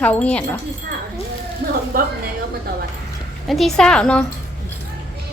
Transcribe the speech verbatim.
เขาเงียบเนาะเมื่อผมบ๊อบในก็มาต่อวันวันที่เศร้าเนาะ